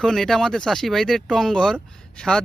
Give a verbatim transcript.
এখন এটা আমাদের চাষি ভাইদের টং ঘর।